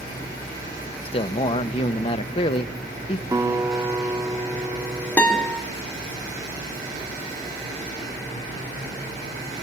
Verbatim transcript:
Still more, viewing the matter clearly, he...